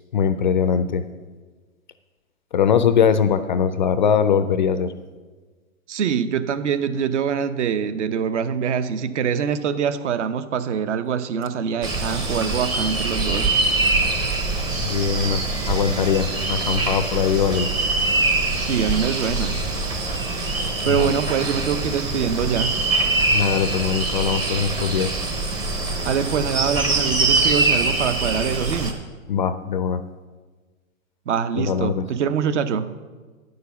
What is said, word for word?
Muy impresionante. Pero no, esos viajes son bacanos, la verdad lo volvería a hacer. Sí, yo también, yo, yo tengo ganas de, de, de volver a hacer un viaje así. Si querés, en estos días cuadramos para hacer algo así, una salida de campo o algo bacano entre los dos. Sí, bueno, aguantaría una acampada por ahí, vale. Sí, a mí me suena. Pero bueno, pues yo me tengo que ir despidiendo ya. Nada, le ponemos eso, hablamos por estos días. Dale, pues nada, hablamos a mí, yo te escribo si algo para cuadrar eso, sí. Va, de una. Va, Nos listo. hablamos, Te pues. quiero mucho, chacho.